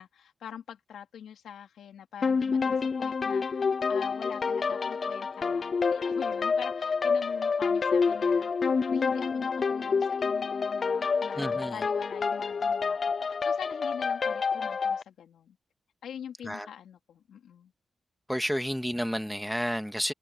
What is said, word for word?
parang pagtrato niyo sa'kin na parang dumating sa point na, ah, wala talaga akong kuwentahan. Alam mo yun, parang pinamumukha niyo sa'kin na na hindi ako nakatulong sa inyo, na na Mhm. balewala yung mga ginawa ko. So, sana hindi na lang ulit humantong sa gano'n. Ayun yung Ah, pinakaano ko, mm. for sure hindi naman na 'yan kasi